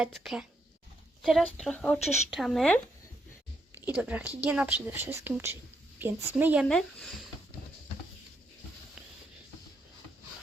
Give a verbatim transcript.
Teraz trochę oczyszczamy. I dobra, higiena przede wszystkim, czyli, więc myjemy.